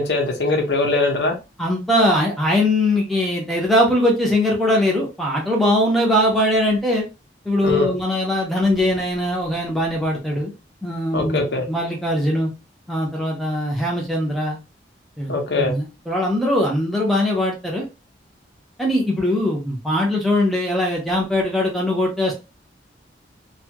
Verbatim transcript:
చేంత singer ఇప్పుడు ఎవరు లేరంటారా? అంత ఆయ ఆయనకి దరిదాపులకొచ్చే సింగర్ కూడా లేరు. పాటలు బాగున్నాయి, బాగా పాడారంటే ఇప్పుడు హ్మ్. మనం ఇలా 'ధనంజయన్' ఆయన ఒకాయన బానే పాడతాడు. ఆహ్, ఓకే. ఓకే. 'మల్లికార్జును' ఆ తర్వాత 'హేమచంద్ర' వీళ్ళు ఓకే. వాళ్ళందరూ అందరూ బానే పాడతారు. కానీ ఇప్పుడు పాటలు చూడండి ఎలాగ 'జాంపేట కాడ కన్ను కొట్టేస్తా'